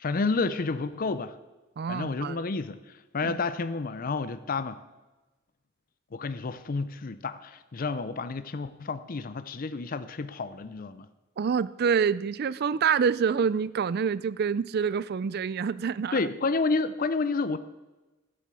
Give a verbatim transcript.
反正乐趣就不够吧，反正我就这么个意思，反正要搭天幕嘛，然后我就搭嘛。我跟你说风巨大，你知道吗？我把那个天幕放地上，它直接就一下子吹跑了，你知道吗？哦，对，的确，风大的时候你搞那个就跟支了个风筝一样在那。对，关键问题是，关键问题是我